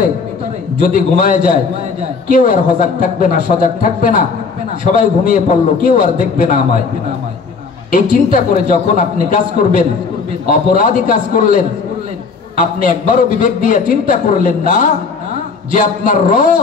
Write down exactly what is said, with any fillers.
যদি ঘুমায় যায় কেউ আর সজাগ থাকবে না, সজাগ থাকবে না, সবাই ঘুমিয়ে পড়লো, কেউ আর দেখবে না আমায়। এই চিন্তা করে যখন আপনি কাজ করবেন, অপরাধী কাজ করলেন, আপনি একবারও বিবেক দিয়ে চিন্তা করলেন না যে আপনার রব